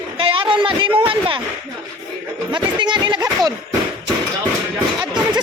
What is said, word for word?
Kay aron magimuhan ba? Matistingan ni naghatod. Adto man sa